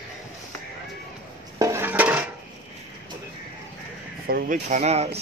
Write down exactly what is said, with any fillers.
फरूक भाई खाना